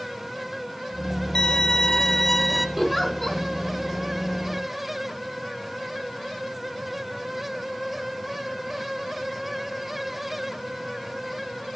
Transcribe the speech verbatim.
(no speech)